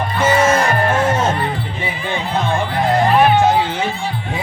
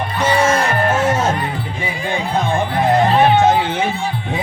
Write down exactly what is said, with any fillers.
เด้งเด้งเด้งเข่าครับ